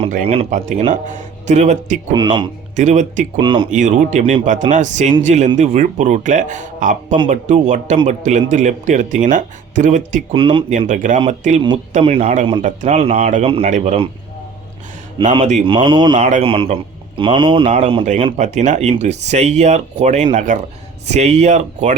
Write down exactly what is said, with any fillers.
பண்ணுறேன் எங்கன்னு பார்த்தீங்கன்னா திருவத்திக்குன்னம். திருவத்திக்குன்னம் இது ரூட் எப்படின்னு பார்த்தோன்னா செஞ்சிலேருந்து விழுப்புரம் ரூட்டில் அப்பம்பட்டு ஒட்டம்பட்டுலேருந்து லெஃப்ட் எடுத்திங்கன்னா திருவத்திக்குன்னம் என்ற கிராமத்தில் முத்தமிழ் நாடக மன்றத்தினால் நாடகம் நடைபெறும். நமது மனோ நாடக மன்றம் மனோ நாடக மன்றம் எங்கன்னு பார்த்தீங்கன்னா இன்று செய்யார் கொடை நகர் செய்யார் கொடை